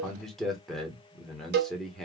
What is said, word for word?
On his deathbed, with an unsteady hand,